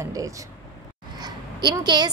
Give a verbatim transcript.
percentage. In case